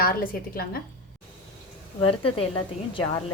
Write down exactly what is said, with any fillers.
ஜாரில் சேர்த்துக்கலாங்க. வறுத்ததை எல்லாத்தையும் ஜாரில்